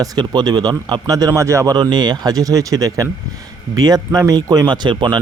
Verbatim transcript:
আজকের প্রতিবেদন আপনাদের মাঝে আবারও নিয়ে হাজির হয়েছি। দেখেন ভিয়েতনামি কই মাছের পোনা